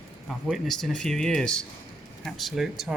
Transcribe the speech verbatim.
I've witnessed in a few years. Absolute